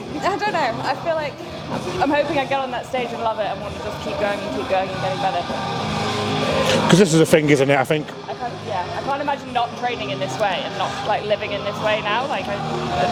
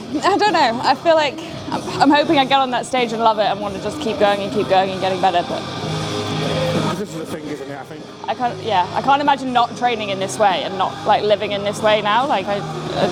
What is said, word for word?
I don't know. I feel like I'm, I'm hoping I get on that stage and love it and want to just keep going and keep going and getting better. Because this is a thing, isn't it? I think. I can't. Yeah, I can't imagine not training in this way and not like living in this way now. Like I.